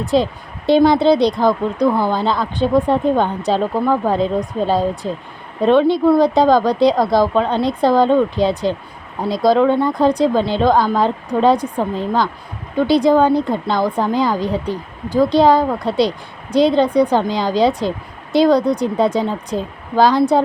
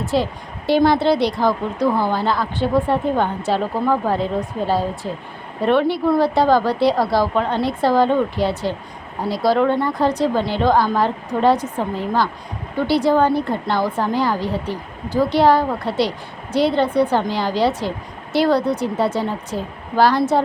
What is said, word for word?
છે તે માત્ર દેખાવ પૂરતું હોવાના આક્ષેપો સાથે વાહન ચાલકોમાં ભારે રોષ ફેલાયો છે. રોડની ગુણવત્તા બાબતે અગાઉ પણ અનેક સવાલો ઉઠ્યા છે અને કરોડોના ખર્ચે બનેલો આ માર્ગ થોડા જ સમયમાં તૂટી જવાની ઘટનાઓ સામે આવી હતી. જો કે આ વખતે જે દ્રશ્યો સામે આવ્યા છે તે વધુ ચિંતાજનક છે. વાહન ચાલકો